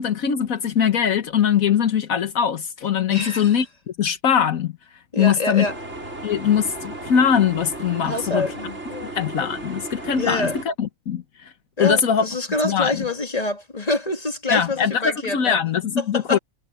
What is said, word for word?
dann kriegen sie plötzlich mehr Geld und dann geben sie natürlich alles aus. Und dann denkst du so, nee, das ist Sparen. Du Ja, musst ja, damit, ja. du musst planen, was du machst, oder Haushalten. planen. Es gibt keinen Plan. Es gibt keinen Ja, Plan. Es gibt ja. keinen Plan. Und Ja, das überhaupt das noch ist zu genau das Gleiche, sagen. was ich hier habe. Das ist gleich, Ja, was ja, ich das ist zu umgekehrt habe. lernen. Das ist so cool.